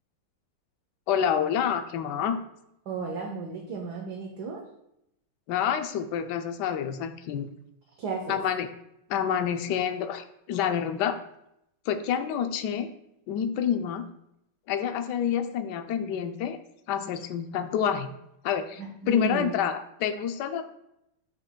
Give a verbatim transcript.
Hola, hola, ¿qué más? Hola, Juli, ¿qué más? ¿Bien y tú? Ay, súper, gracias a Dios, aquí ¿Qué haces? amane- amaneciendo. Ay, la verdad fue que anoche mi prima, ella hace días tenía pendiente hacerse un tatuaje. A ver, primero de Ay, entrada, ¿te gusta la?